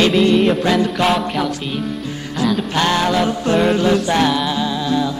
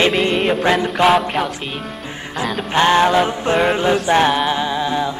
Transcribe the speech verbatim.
Maybe a friend of Karkowski and a pal of Burglar Sal.